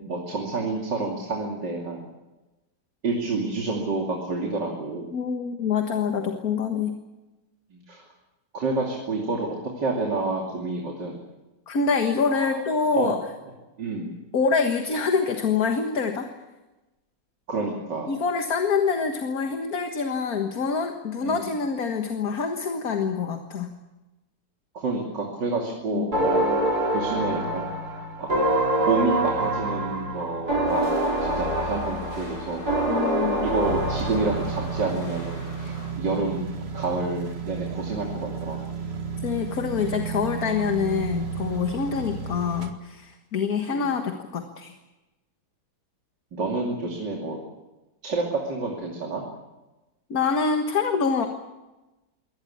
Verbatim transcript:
뭐 정상인처럼 사는데 한 일 주, 이 주 정도가 걸리더라고. 어, 맞아. 나도 공감해. 음, 그래가지고 이거를 어떻게 해야 되나 고민이거든. 근데 이거를 또 어, 음, 오래 유지하는 게 정말 힘들다. 그러니까, 이거를 쌓는 데는 정말 힘들지만 무너, 음, 무너지는 데는 정말 한순간인 것 같아. 그러니까 그래가지고 음. 요즘에 막 몸이 망가지는 거가 진짜 가장 큰 걱정돼서 음, 이걸 지금이라도 잡지 않으면은 여름, 가을 내내 고생할 것 같더라. 네, 그리고 이제 겨울 되면은 더 힘드니까 미리 해놔야 될 것 같아. 너는 요즘에 뭐 체력 같은 건 괜찮아? 나는 체력 너무